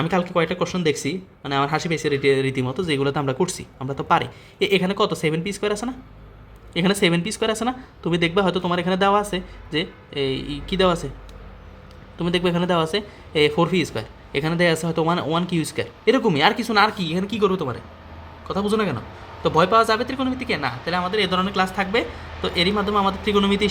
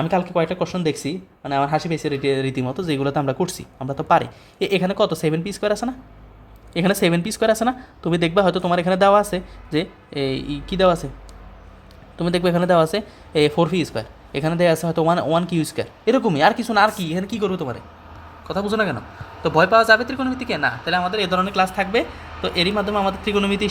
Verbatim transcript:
আমি কালকে কয়েকটা কোশ্চেন দেখছি মানে আমার হাসি পেয়েছে রীতিমতো, যেগুলোতে আমরা করছি, আমরা তো পারি। এখানে কত সেভেন পি স্কোয়ার আছে না, এখানে সেভেন পি স্কোয়ার আছে না, তুমি দেখবে হয়তো তোমার এখানে দেওয়া আছে যে এই কী দেওয়া আছে, তুমি দেখবে এখানে দেওয়া আছে ফোর পি স্কোয়ার, এখানে দেওয়া আছে হয়তো ওয়ান ওয়ান কিউ স্কোয়ার, এরকমই আর কিছু না। আর কি এখানে কী করবে তোমার কথা বুঝো না কেন? তো ভয় পাওয়া যাবে ত্রিকোণমিতিকে না, তাহলে আমাদের এ ধরনের ক্লাস থাকবে। তো এরই মাধ্যমে আমাদের ত্রিকোণমিতি